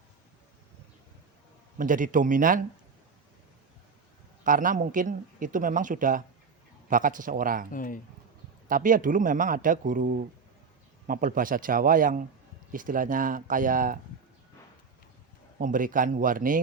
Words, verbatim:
menjadi dominan karena mungkin itu memang sudah bakat seseorang. Hmm. Tapi ya dulu memang ada guru mapel bahasa Jawa yang istilahnya kayak memberikan warning